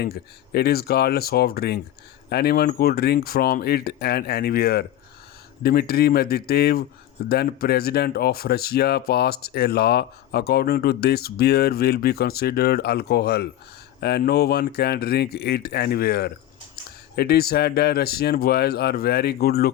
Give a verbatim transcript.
It is called a soft drink. Anyone could drink from it and anywhere. Dmitry Medvedev, then president of Russia, passed a law. According to this, beer will be considered alcohol and no one can drink it anywhere. It is said that Russian boys are very good looking.